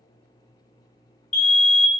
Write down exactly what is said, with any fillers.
(no speech)